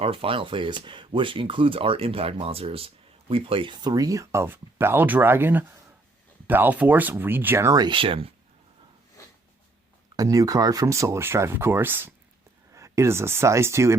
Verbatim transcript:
our final phase, which includes our impact monsters. We play three of Baldragon, Balforce Regeneration. A new card from Solar Strife, of course. It is a size two